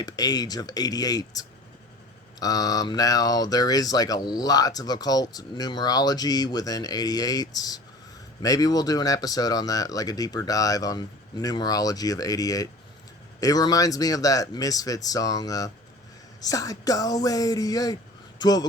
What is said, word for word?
age of eighty-eight. Um, now, there is like a lot of occult numerology within eighty-eight. Maybe we'll do an episode on that, like a deeper dive on numerology of eighty-eight. It reminds me of that Misfits song, uh, Psycho eighty-eight, twelve